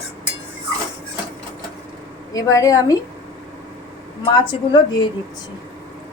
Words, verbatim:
এবারে আমি মাছগুলো দিয়ে দিচ্ছি।